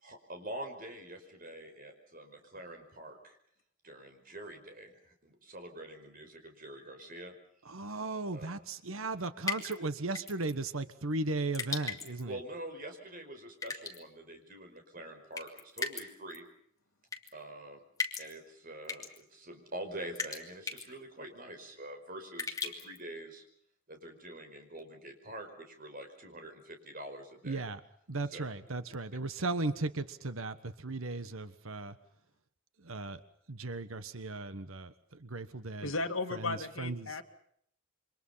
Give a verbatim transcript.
a long day yesterday at uh, McLaren Park during Jerry Day, celebrating the music of Jerry Garcia. Oh, that's, yeah, the concert was yesterday, this like three-day event, isn't well, it? Well, no, yesterday was a special one that they do in McLaren Park. It's totally free, uh, and it's, uh, it's an all-day thing, and it's just really quite nice uh, versus the three days that they're doing in Golden Gate Park, which were like two hundred fifty dollars a day. Yeah, that's so, right, that's right. They were selling tickets to that, the three days of uh, uh, Jerry Garcia and uh, the Grateful Dead. Is that over friends, by the friends. eighth Ave?